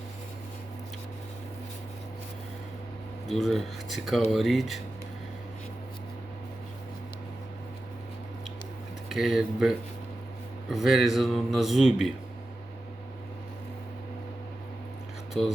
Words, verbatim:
Дуже цікава річ. Таке якби вирізано на зубі.